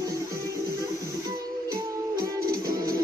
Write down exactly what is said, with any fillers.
(no speech)